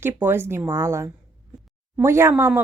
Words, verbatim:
познімала. Моя мама